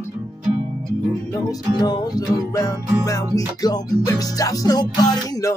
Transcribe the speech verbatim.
Who knows, who knows, around, around we go. Where it stops, nobody knows.